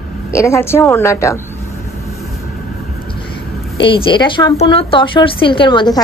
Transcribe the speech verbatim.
এটা থাকছে ওড়নাটা, এই যে এটা সম্পূর্ণ তসর সিল্কের মধ্যে